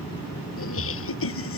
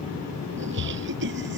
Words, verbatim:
(no speech)